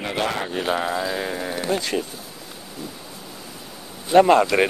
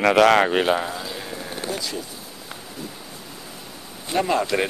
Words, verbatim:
Natale, quella... Beh, certo. La madre